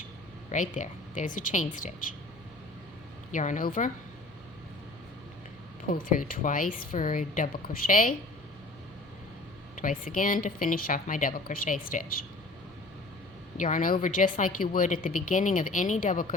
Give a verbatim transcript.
right there. There's a chain stitch. Yarn over, pull through twice for a double crochet, twice again to finish off my double crochet stitch. Yarn over just like you would at the beginning of any double crochet